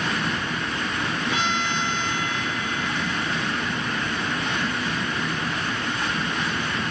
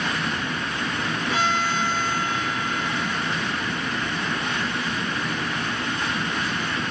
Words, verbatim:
(no speech)